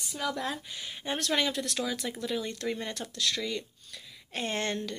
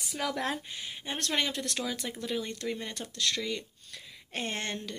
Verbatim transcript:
smell bad. And I'm just running up to the store. It's like literally three minutes up the street. And